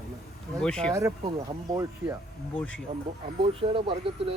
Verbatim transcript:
അംബോഷ്യ വർഗത്തിലെ